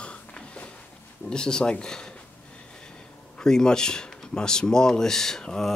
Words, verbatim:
This is like pretty much my smallest uh